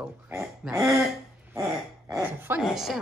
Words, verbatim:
Matt. It's a funny sound.